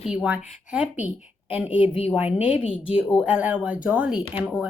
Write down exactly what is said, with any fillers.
P Y happy N A V Y navy J O L L Y jolly M O